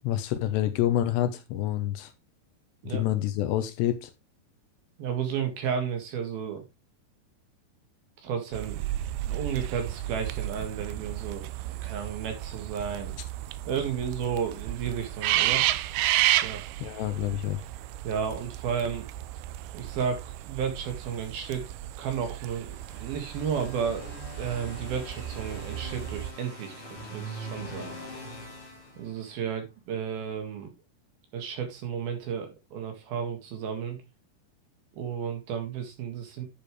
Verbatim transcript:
was für eine Religion man hat und wie Ja. man diese auslebt. Ja, aber so im Kern ist ja so trotzdem ungefähr das Gleiche in allen Religionen, so, keine Ahnung, nett zu sein. Irgendwie so in die Richtung, oder? Ja. Ja, glaube ich auch. Ja, und vor allem, ich sag, Wertschätzung entsteht, kann auch nur, nicht nur, aber ähm, die Wertschätzung entsteht durch Endlichkeit, würde ich schon sagen. Also, dass wir halt ähm, es schätzen, Momente und Erfahrungen zu sammeln und dann wissen, das sind